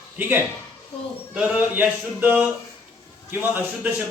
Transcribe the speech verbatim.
ठीक आहे. तर या शुद्ध किंवा अशुद्ध शब्द